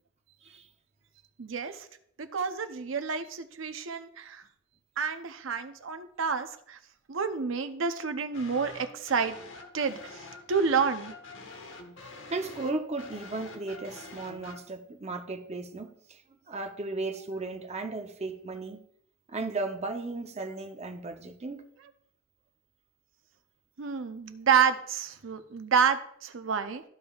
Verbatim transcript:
Yes, because the real life situation and hands on task would make the student more excited to learn. And school could even create a small master marketplace, no? Active where student handle fake money and learn buying, selling, and budgeting. Hmm, that's that's why.